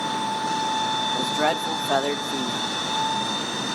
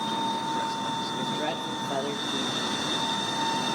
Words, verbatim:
His dreadful feathered feet.